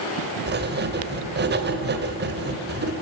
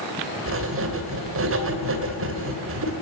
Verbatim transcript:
(no speech)